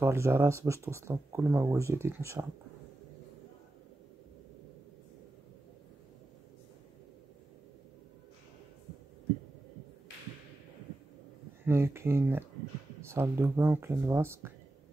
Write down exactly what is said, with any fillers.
ضغطوا على الجرس باش توصلوا كل ما هو جديد ان شاء الله. هنا كاين صال دو بان وكاين الباسك.